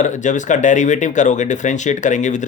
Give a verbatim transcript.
जब इसका डेरिवेटिव करोगे, डिफरेंशिएट करेंगे विद